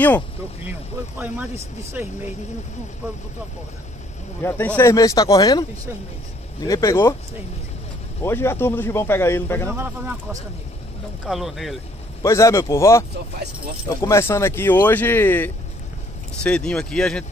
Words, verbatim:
Toquinho. Corre mais de, de seis meses, ninguém não botou a corda. Já tem seis meses que tá correndo? Tem seis meses. Ninguém pegou? Seis meses. Hoje a turma do Gibão pega ele, não pega não? Não, vai lá fazer uma cosca nele. Dá um calor nele. Pois é, meu povo, ó. Só faz cosca. Tô começando aqui hoje, cedinho aqui, a gente